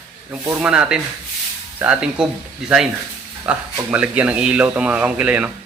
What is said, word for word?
yung forma natin sa ating cube design. Ah, pag malagyan ng ilaw itong mga kamukilay, no?